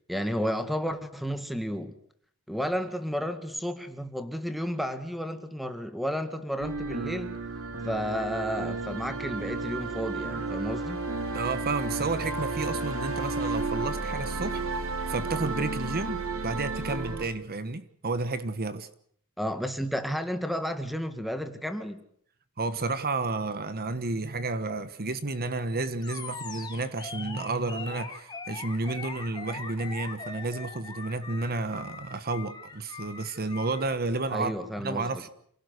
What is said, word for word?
يعني هو يعتبر في نص اليوم. ولا انت اتمرنت الصبح ففضيت اليوم بعديه، ولا انت تمر ولا انت اتمرنت بالليل ف... فمعاك بقية اليوم فاضي، يعني فاهم قصدي؟ اه فاهم، بس هو الحكمة فيه اصلا ان انت مثلا لو خلصت حاجة الصبح فبتاخد بريك الجيم بعدها تكمل تاني، فاهمني؟ هو ده الحكمة فيها بس. اه بس انت، هل انت بقى بعد الجيم بتبقى قادر تكمل؟ هو بصراحة أنا عندي حاجة في جسمي إن أنا لازم لازم آخد فيتامينات عشان أقدر إن أنا، عشان اليومين دول الواحد بينام ياما، فأنا لازم آخد فيتامينات إن أنا أفوق. بس بس الموضوع ده غالبا عرض ايوه أنا فاهم معرفش. قصدك.